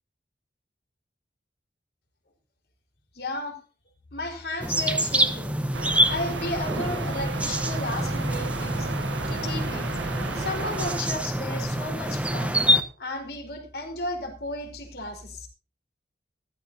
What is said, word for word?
Yeah, my hands were shaking. I be about like to last minute to tea breaks. Some of our chefs were so much fun, and we would enjoy the poetry classes.